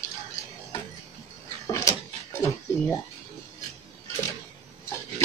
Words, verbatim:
Masira.